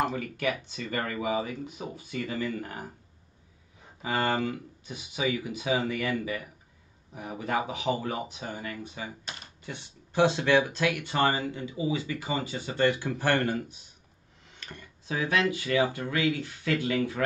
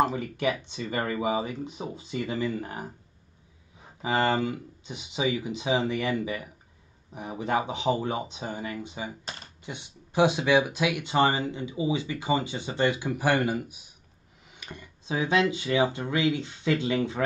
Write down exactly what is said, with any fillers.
can't really get to very well. You can sort of see them in there. Um, just so you can turn the end bit uh, without the whole lot turning. So just persevere, but take your time and, and always be conscious of those components. So eventually, after really fiddling for